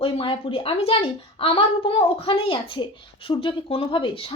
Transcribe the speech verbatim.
ওই মায়াপুরী। আমি জানি আমার রূপমা ওখানেই আছে। সূর্যকে কোনোভাবে